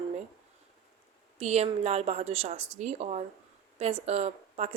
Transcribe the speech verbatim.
में पीएम लाल बहादुर शास्त्री और पाकिस्तान